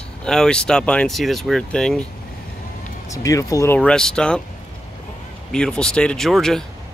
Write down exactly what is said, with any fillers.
I always stop by and see this weird thing. It's a beautiful little rest stop. Beautiful state of Georgia.